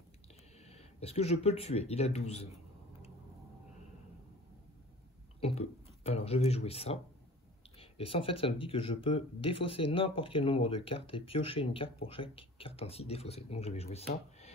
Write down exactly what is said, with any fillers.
Est-ce que je peux le tuer? Il a douze. On peut. Alors je vais jouer ça. Et ça en fait ça nous dit que je peux défausser n'importe quel nombre de cartes et piocher une carte pour chaque carte ainsi défaussée. Donc je vais jouer ça.